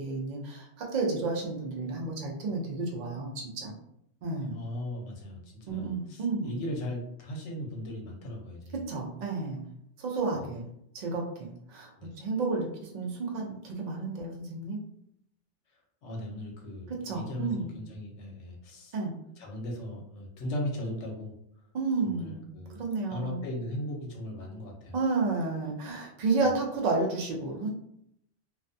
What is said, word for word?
있는 칵테일 제조하시는 분들이랑 한번 잘 틀면 되게 좋아요 진짜. 예. 어 맞아요. 진짜 음음 음. 얘기를 잘 하시는 분들이 많더라고요 이제. 그쵸. 예. 네. 소소하게 즐겁게 네. 아주 행복을 느낄 수 있는 순간 되게 많은데요 선생님. 아 네 오늘 그 그쵸. 얘기하면서 음. 굉장히 예예 예. 작은 데서 어 등잔빛이 어둡다고 정말 음 그 바로 그렇네요. 앞에 있는 행복이 정말 많은 것 같아요. 예. 빌리와 탁구도 알려주시고